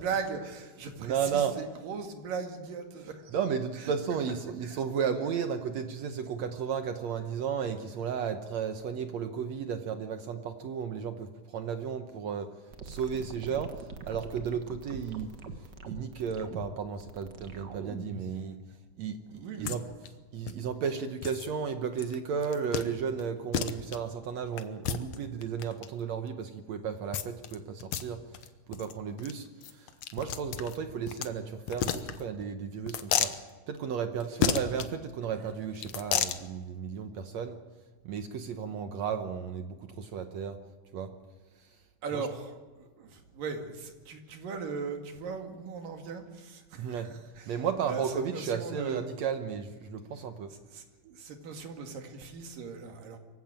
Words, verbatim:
blague. Je précise ces grosses blagues idiotes. Non, mais de toute façon, ils sont, ils sont voués à mourir. D'un côté, tu sais, ceux qui ont quatre-vingts, quatre-vingt-dix ans et qui sont là à être soignés pour le Covid, à faire des vaccins de partout. Les gens peuvent plus prendre l'avion pour euh, sauver ces gens. Alors que de l'autre côté, ils, ils niquent. Euh, pardon, c'est pas, pas bien dit, mais ils, ils, oui, ils, en, ils, ils empêchent l'éducation, ils bloquent les écoles. Les jeunes qui ont eu un certain âge ont, ont loupé des années importantes de leur vie parce qu'ils ne pouvaient pas faire la fête, ils ne pouvaient pas sortir, ils ne pouvaient pas prendre le bus. Moi, je pense que de temps en temps, il faut laisser la nature faire, surtout quand il y a des, des virus comme ça. Peut-être qu'on aurait perdu, si on avait rien fait, peut-être qu'on aurait perdu, je sais pas, des, des millions de personnes. Mais est-ce que c'est vraiment grave? On est beaucoup trop sur la Terre, tu vois? Alors, je... ouais, tu, tu vois le, tu vois où on en vient. Ouais. Mais moi, par rapport au Covid, je suis assez de... radical, mais je, je le pense un peu. Cette notion de sacrifice, alors